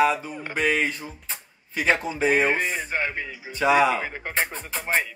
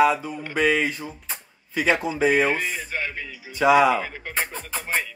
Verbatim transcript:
Um beijo. Fica com Deus. Beijo, amigo. Tchau. Qualquer coisa, tamo aí.